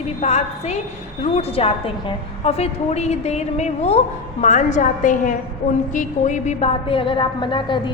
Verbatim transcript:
भी बात से रूठ जाते हैं और फिर थोड़ी ही देर में वो मान जाते हैं। उनकी कोई भी बातें अगर आप मना कर दीजिए